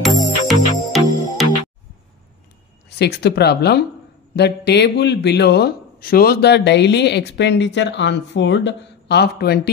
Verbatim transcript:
Sixth problem. The table below shows the daily expenditure on food of twenty